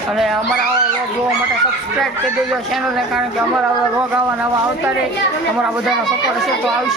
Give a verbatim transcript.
અને અમારા આવા વ્લોગ જોવા માટે સબસ્ક્રાઈબ કરી દેજો ચેનલને, કારણ કે અમારા વ્લોગ આવા નવા આવતા રહે. અમારા બધાનો સપોર્ટ હશે તો આવશે.